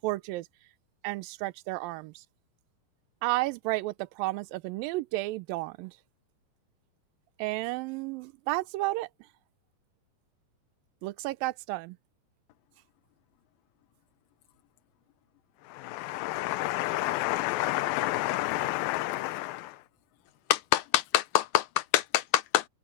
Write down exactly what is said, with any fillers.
porches and stretched their arms. Eyes bright with the promise of a new day dawned. And that's about it. Looks like that's done.